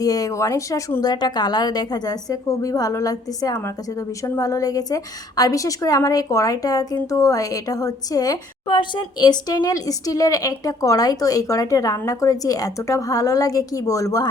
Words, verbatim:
দিয়ে অনেকটা সুন্দর একটা কালার দেখা যাচ্ছে, খুবই ভালো লাগতেছে, আমার কাছে তো ভীষণ ভালো লেগেছে। আর বিশেষ করে আমার এই কড়াইটা কিন্তু এটা হচ্ছে পার্সেন্ট স্টেনলেস স্টিলের একটা কড়াই। তো এই কড়াইটা রান্না করে যে এতটা ভালো লাগে কি বলবো।